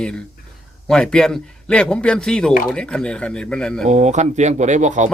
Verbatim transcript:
ไหวเปลี่ยนเลขผมเปลี่ยนสี่ตัวนี้คันนี้คันนี้มันนั่นโอ้ขั้นเสียงตัวได้บ่เขา